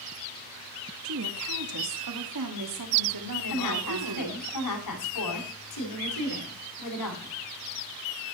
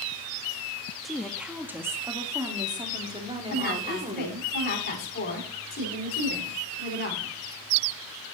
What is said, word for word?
Dear Countess of a family second to none in my family, perhaps that's for, to your tutor, with it all.